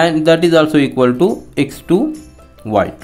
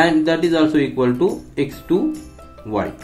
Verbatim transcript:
and that is also equal to x two y.